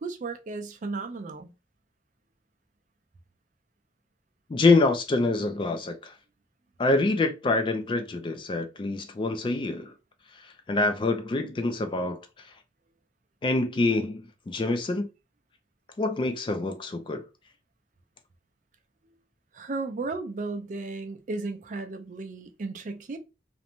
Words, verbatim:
whose work is phenomenal. Jane Austen is a classic. I read it Pride and Prejudice at least once a year, and I've heard great things about N K. Jemisin. What makes her work so good? Her world building is incredibly intricate.